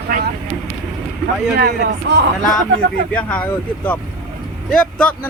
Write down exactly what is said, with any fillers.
Phải yêu đi là làm như vì biết hàng rồi tiếp tục tiếp tục